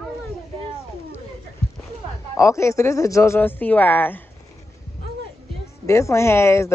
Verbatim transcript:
Okay, so this is JoJo C Y. This one has